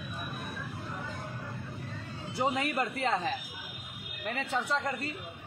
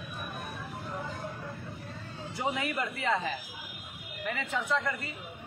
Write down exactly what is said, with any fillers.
जो नई भर्तियां है मैंने चर्चा कर दी।